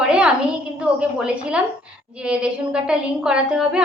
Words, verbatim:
পরে আমি কিন্তু ওকে বলেছিলাম যে রেশন কার্ডটা লিঙ্ক করাতে হবে,